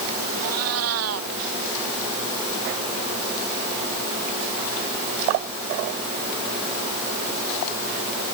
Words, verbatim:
(no speech)